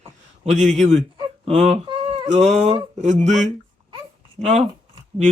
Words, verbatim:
ചിരിക്കുന്നത് ആ ആ എന്ത് ആ